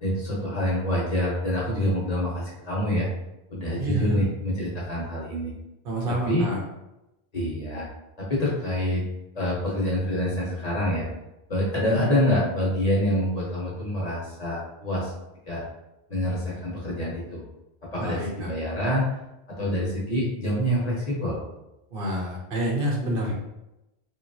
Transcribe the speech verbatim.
Dan itu suatu hal yang wajar dan aku juga mau bilang makasih ke kamu ya, udah jujur Iya, nih menceritakan hal ini. sama-sama, Tapi Kak. iya, tapi terkait, eee, pekerjaan freelance yang sekarang ya, ba ada ada nggak bagian yang membuat kamu tuh merasa puas ketika menyelesaikan pekerjaan itu? Apakah dari Baik, segi Kak. bayaran atau dari segi jamnya yang fleksibel? Wah, kayaknya sebenarnya